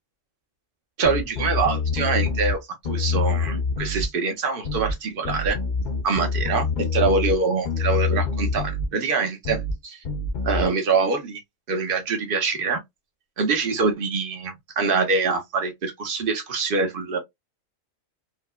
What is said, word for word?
Ciao Luigi, come va? Ultimamente ho fatto questo- questa esperienza molto particolare a Matera e te la volevo, te la volevo raccontare. Praticamente eh, mi trovavo lì per un viaggio di piacere e ho deciso di andare a fare il percorso di escursione sul